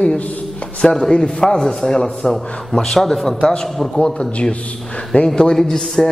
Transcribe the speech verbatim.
isso, certo? Ele faz essa relação. O Machado é fantástico por conta disso, né? Então ele disser